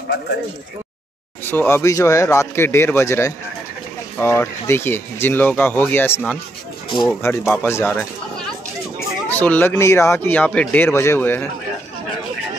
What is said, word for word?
सो so, अभी जो है रात के डेढ़ बज रहे हैं और देखिए जिन लोगों का हो गया स्नान वो घर वापस जा रहे हैं। सो so, लग नहीं रहा कि यहाँ पे डेढ़ बजे हुए हैं।